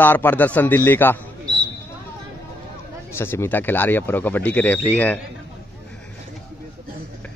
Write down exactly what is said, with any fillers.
शानदार प्रदर्शन दिल्ली का। सस्मिता खिलाड़ी है, प्रो कबड्डी के रेफरी है।